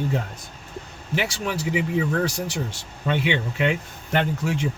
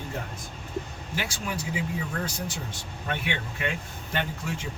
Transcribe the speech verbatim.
you guys. Next one's going to be your rear sensors right here, okay? That includes your